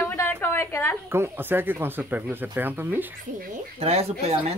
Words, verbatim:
Vamos a ver cómo va a quedar. ¿Cómo? O sea que con Super Glue se pegan, Pamish. Sí. Trae su pegamento.